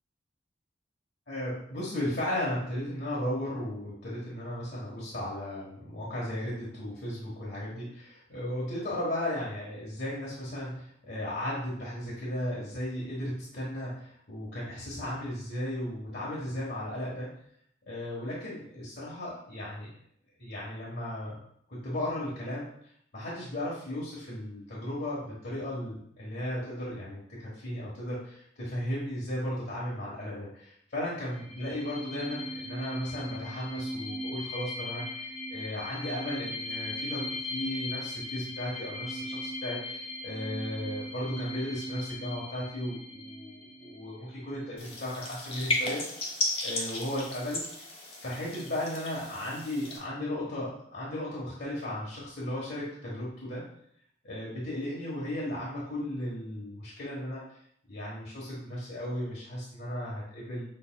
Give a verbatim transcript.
آآ بُص، بالفعل أنا ابتديت إن أنا أدوّر، وابتديت إن أنا مثلًا أبُص على مواقع زي Reddit وFacebook والحاجات دي، آآ وابتديت أقرا بقى يعني إزاي الناس مثلًا آآ عدِّت بحاجة زي كده، إزاي قدرت تستنى، وكان إحساسها عامل إزاي، واتعاملت إزاي مع القلق ده. آآ ولكن الصراحة يعني يعني لمّا كنت باقرا الكلام، ما حدّش بيعرف يوصف التجربة بالطريقة ال اللي هي تقدر يعني تكفّيني أو تقدر تفهّمني إزاي برضه أتعامل مع القلق ده. فعلًا كان بالاقي برضه دايمًا إن أنا مثلًا باتحمّس وباقول خلاص طَب أنا آآ عندي أمل إن في تج في نفس الcase بتاعتي أو نفس الشخص بتاعي آآ برضه كان بيدرس في نفس الجامعة بتاعتي و و وممكن يكون التقدير بتاعه كان أحسن منّي شوية آآ وهو اتقبل. فحتّة بقى إن أنا عندي عندي نقطة عندي نقطة مختلفة عن الشخص اللي هو شارك تجربته ده، آآ بتقلقني وهي اللي عاملة كل المشكلة إن أنا يعني مش واثق بنفسي أوي، مش حاسس إن أنا هاتقبل.